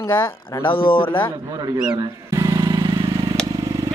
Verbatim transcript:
ரெண்டாவது ஓவரில்